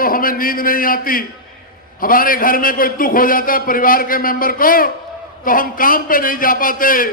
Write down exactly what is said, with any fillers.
तो हमें नींद नहीं आती। हमारे घर में कोई दुख हो जाता है परिवार के मेंबर को तो हम काम पे नहीं जा पाते।